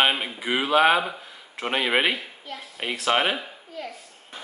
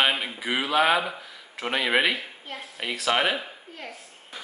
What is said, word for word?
I'm Gulab. Jonah, you ready? Yes. Are you excited? Yes.